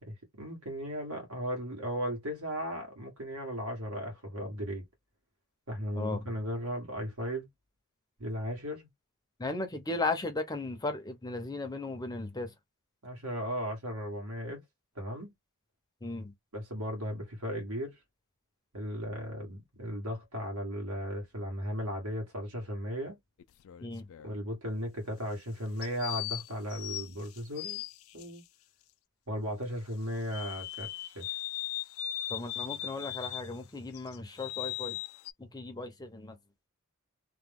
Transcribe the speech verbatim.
ماشي. ممكن يعلى، هو ال- هو التسعة ممكن يعلى العشرة آخره في الأبجريد. فاحنا اه، ممكن نجرب اي خمسة للعاشر. لعلمك الجيل العاشر ده كان فرق ابن لذينه بينه وبين التاسع. عشرة اه عشرة أربعمية اف. تمام. امم. بس برضه هيبقى في فرق كبير. ال- الضغط على ال- في المهام العادية تسعتاشر في المية، امم. والبوتل نيك تلاتة وعشرين في المية على الضغط على البروسيسور، وأربعتاشر في المية كارت الشاشة. طب ما انا ممكن اقول لك على حاجه، ممكن يجيب، ما مش شرط اي خمسة، ممكن يجيب اي سبعة مثلا.